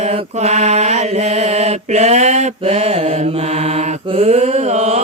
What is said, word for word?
Kwa le ple pe ma khu